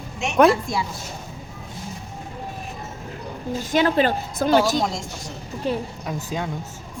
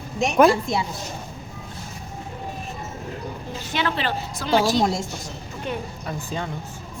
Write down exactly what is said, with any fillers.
de ¿Cuál? ancianos. Ancianos, pero son todos machistas. molestos. ¿Por qué? Ancianos.